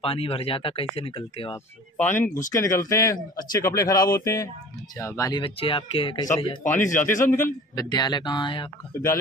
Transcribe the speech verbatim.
पानी भर जाता, कैसे निकलते हो आप? पानी घुस के निकलते हैं, अच्छे कपड़े खराब होते हैं। अच्छा, बाली बच्चे आपके कैसे? सब पानी से जाते हैं, सब निकल। विद्यालय कहाँ है आपका? विद्यालय